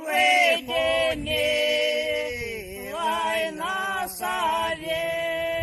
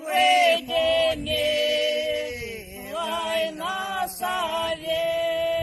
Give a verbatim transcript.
Припини, ой, на совет.